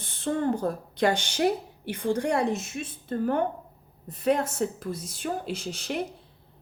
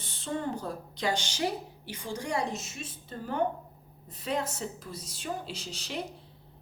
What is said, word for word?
sombre, caché, il faudrait aller justement vers cette position et chercher